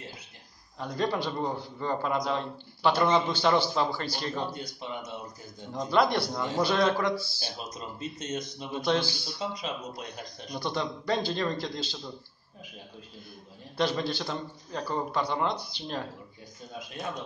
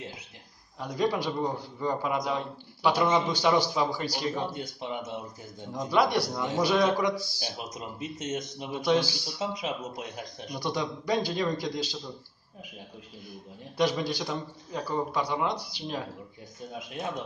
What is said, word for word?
wiesz, nie? Ale wie pan, że było, była parada, no, patronat był starostwa bocheńskiego. Od lat jest parada orkiestry. No od lat jest, no, ale może akurat... Echo trąbity jest, nowe no to jest... to tam trzeba było pojechać też. No to to będzie, nie wiem kiedy jeszcze to... Też jakoś niedługo, nie? Też będziecie tam jako patronat, czy nie? Orkiestry nasze jadą.